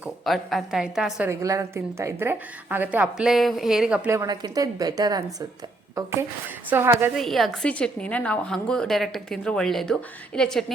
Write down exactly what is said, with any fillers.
ಅರ್ಥ ಆಯಿತಾ? ಸೊ ರೆಗ್ಯುಲರಾಗಿ ತಿಂತಾ ಇದ್ದರೆ ಆಗುತ್ತೆ. ಅಪ್ಲೈ ಹೇರಿಗೆ ಅಪ್ಲೈ ಮಾಡೋಕ್ಕಿಂತ ಇದು ಬೆಟರ್ ಅನಿಸುತ್ತೆ. ಓಕೆ, ಸೊ ಹಾಗಾದರೆ ಈ ಅಗಸಿ ಚಟ್ನಿನ ನಾವು ಹಾಗೂ ಡೈರೆಕ್ಟಾಗಿ ತಿಂದರೂ ಒಳ್ಳೆಯದು. ಇಲ್ಲ ಚಟ್ನಿ